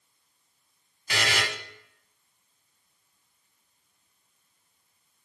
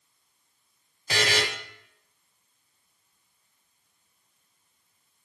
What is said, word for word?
(no speech)